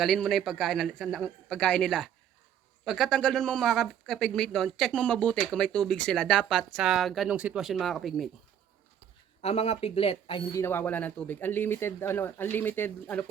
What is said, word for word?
Dalhin mo na yung pagkain, pagkain nila. Pagkatanggal nun mo mga kapigmate nun, check mo mabuti kung may tubig sila. Dapat sa ganong sitwasyon mga kapigmate, ang mga piglet ay hindi nawawala ng tubig. Unlimited ano, unlimited ano